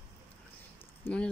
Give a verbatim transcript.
Вони